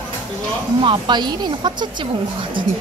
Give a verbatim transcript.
엄마, 아빠 일 인 화채집 온 거 같은데.